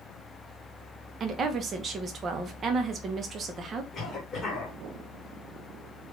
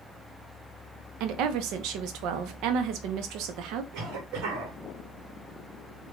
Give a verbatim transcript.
And ever since she was twelve, Emma has been mistress of the house.